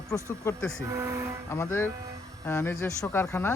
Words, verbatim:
প্রস্তুত করতেছি আমাদের নিজস্ব কারখানা।